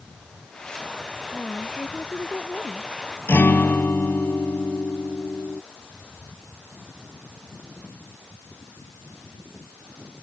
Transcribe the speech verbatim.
Aw, maybe I didn't get ready.